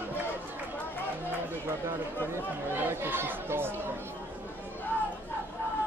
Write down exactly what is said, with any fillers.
Guardare il telefono, vedrai che si stoppa.